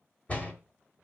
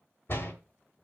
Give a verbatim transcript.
(no speech)